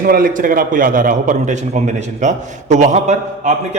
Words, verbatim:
वाला लेक्चर अगर आपको याद आ रहा हो परम्यूटेशन कॉम्बिनेशन का, तो वहां पर आपने क्या